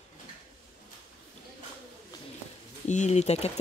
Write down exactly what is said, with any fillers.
Il est à quatre